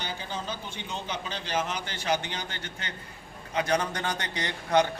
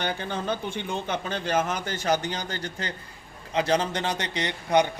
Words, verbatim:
ਮੈਂ ਕਹਿੰਦਾ ਹੁੰਦਾ ਤੁਸੀਂ ਲੋਕ ਆਪਣੇ ਵਿਆਹਾਂ ਤੇ ਸ਼ਾਦੀਆਂ ਤੇ ਜਿੱਥੇ ਜਨਮ ਦਿਨਾਂ ਤੇ ਕੇਕ